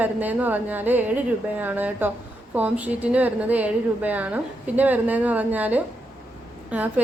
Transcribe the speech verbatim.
വരുന്നതെന്ന് പറഞ്ഞാൽ ഏഴ് രൂപയാണ് കേട്ടോ. ഫോം ഷീറ്റിന് വരുന്നത് ഏഴ് രൂപയാണ്. പിന്നെ വരുന്നതെന്ന് പറഞ്ഞാൽ